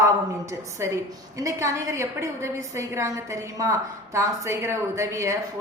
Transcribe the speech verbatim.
பாவம் என்று. சரி, இன்னைக்கு அநேகர் எப்படி உதவி செய்கிறாங்க தெரியுமா? தான் செய்கிற உதவியை